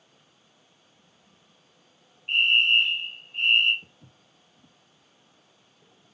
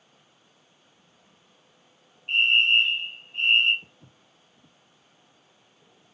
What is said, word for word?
(no speech)